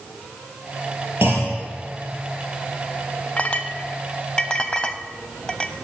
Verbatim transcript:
(no speech)